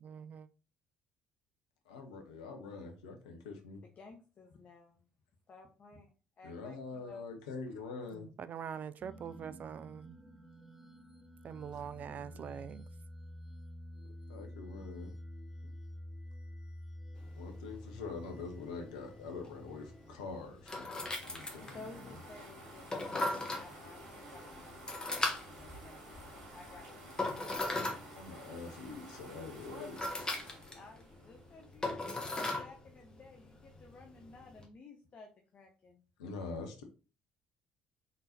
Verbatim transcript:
Mm-hmm. I run, I run. Y'all can't catch me. The gangsters now. Stop playing. Act yeah, like you know. I can't run. Fuck around and triple for something. Them long ass legs. I can run. One thing for sure, I know that's what I got. I done ran away from cars. No, I still.